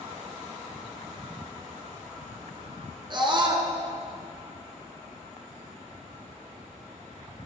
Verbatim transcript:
Ah!